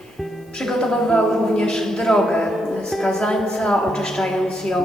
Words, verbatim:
Przygotowywał również drogę skazańca, oczyszczając ją